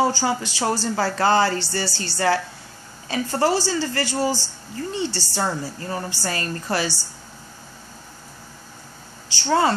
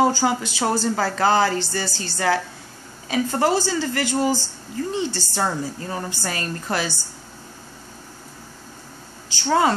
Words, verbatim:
oh, Trump is chosen by God, he's this, he's that. And for those individuals, you need discernment, you know what I'm saying? Because Trump